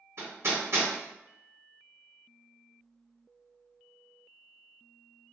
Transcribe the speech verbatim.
(no speech)